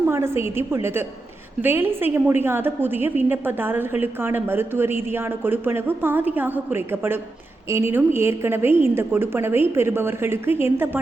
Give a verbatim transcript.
மான செய்தி உள்ளது. வேலை செய்ய முடியாத புதிய விண்ணப்பதாரர்களுக்கான மருத்துவ ரீதியான கொடுப்பனவு பாதியாக குறைக்கப்படும். எனினும் ஏற்கனவே இந்த கொடுப்பனவை பெறுபவர்களுக்கு எந்த